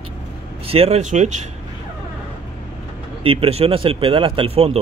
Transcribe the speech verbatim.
Cierra el switch y presionas el pedal hasta el fondo.